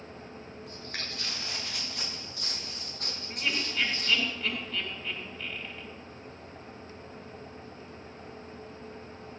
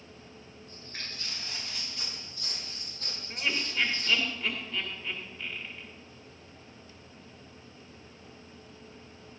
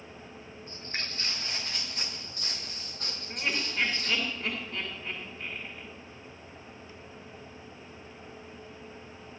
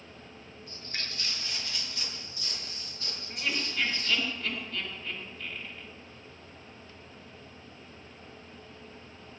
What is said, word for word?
(no speech)